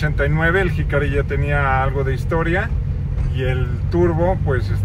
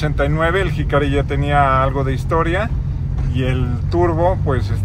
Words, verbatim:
ochenta y nueve, el Hikari ya tenía algo de historia y el turbo pues